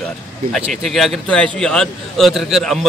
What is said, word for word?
अच्छे थे अगर तो ऐसी याद अतर कर